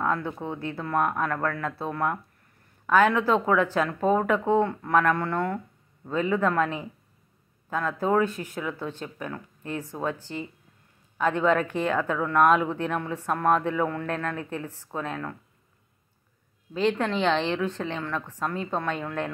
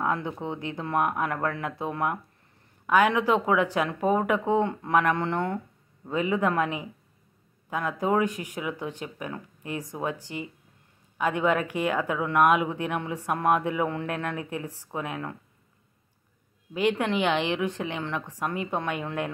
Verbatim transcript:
అందుకు దిదుమ అనబడిన తోమ ఆయనతో కూడా చనిపోవుటకు మనమును వెళ్ళుదమని తన తోడి శిష్యులతో చెప్పాను. యేసు వచ్చి అది వరకే అతడు నాలుగు దినములు సమాధిలో ఉండేనని తెలుసుకొనేను. బేతనియ యెరూషలేమునకు సమీపమై ఉండెను.